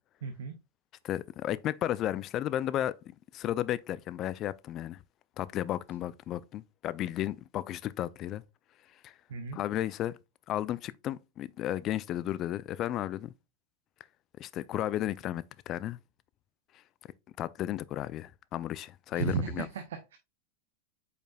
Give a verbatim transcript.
Hı hı. İşte ekmek parası vermişlerdi. Ben de bayağı sırada beklerken bayağı şey yaptım yani. Tatlıya baktım baktım baktım. Ya bildiğin bakıştık tatlıyla. Hı hı. Abi neyse aldım çıktım. E, Genç dedi dur dedi. Efendim abi dedim. İşte kurabiyeden ikram etti bir tane. E, Tatlı dedim de kurabiye. Hamur işi. Sayılır mı bilmiyorum.